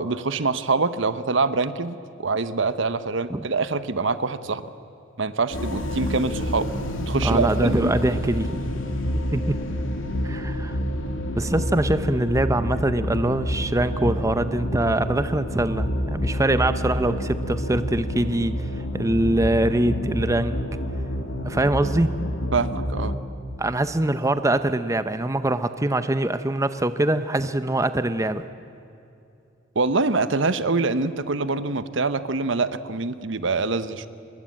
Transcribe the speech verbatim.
بتخش مع اصحابك لو هتلعب رانكد وعايز بقى تعلى في الرانك وكده، اخرك يبقى معاك واحد صاحبك، ما ينفعش تبقوا التيم كامل صحاب تخش اه لا بقى ده في هتبقى ضحك دي. بس لسه انا شايف ان اللعب عامه يبقى اللي هو الشرانك والحوارات دي، انت انا داخل اتسلى يعني، مش فارق معايا بصراحه لو كسبت خسرت الكي دي الريت الرانك، فاهم قصدي؟ فاهمك اه. انا حاسس ان الحوار ده قتل اللعبه، يعني هم كانوا حاطينه عشان يبقى فيه منافسه وكده، حاسس ان هو قتل اللعبه. والله ما قتلهاش قوي، لان انت كل برضو ما بتعلى كل ما لا الكوميونتي بيبقى ألذ شويه.